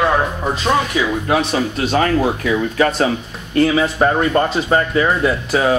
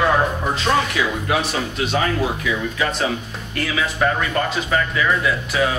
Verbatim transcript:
Our, our trunk here, we've done some design work here. We've got some E M S battery boxes back there that uh,